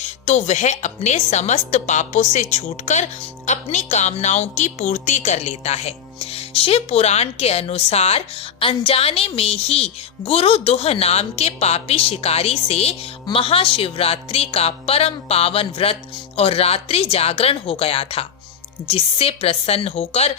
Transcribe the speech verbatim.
तो वह अपने समस्त पापों से छूटकर अपनी कामनाओं की पूर्ति कर लेता है। शिव पुराण के अनुसार अनजाने में ही गुरुदुह नाम के पापी शिकारी से महाशिवरात्रि का परम पावन व्रत और रात्रि जागरण हो गया था, जिससे प्रसन्न होकर